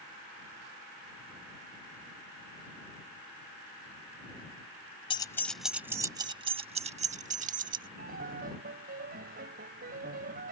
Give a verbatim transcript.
(no speech)